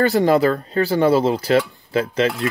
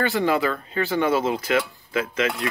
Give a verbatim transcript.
Here's another, here's another little tip that, that you